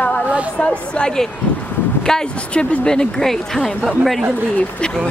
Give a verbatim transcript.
I look so swaggy. Guys, this trip has been a great time, but I'm ready to leave.